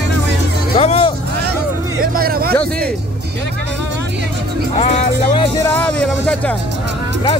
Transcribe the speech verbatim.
¿Cómo? ¿Quién va a grabar? Yo sí. ¿Quiere que le grabe a alguien? Ah, le voy a decir a Abby, a la muchacha. Gracias.